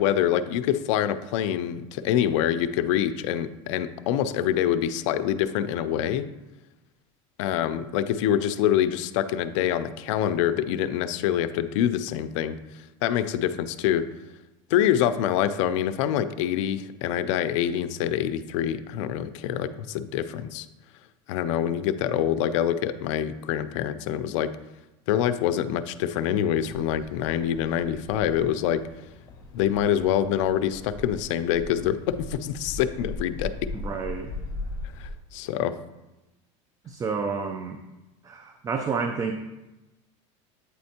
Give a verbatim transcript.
weather. Like you could fly on a plane to anywhere you could reach, and and almost every day would be slightly different in a way. Um, like if you were just literally just stuck in a day on the calendar, but you didn't necessarily have to do the same thing, that makes a difference too. Three years off my life though, I mean, if I'm like eighty and I die eighty instead of eighty-three, I don't really care. Like what's the difference? I don't know. When you get that old, like I look at my grandparents and it was like, their life wasn't much different anyways from like ninety to ninety-five. It was like, they might as well have been already stuck in the same day because their life was the same every day. Right. So. So um, that's why I think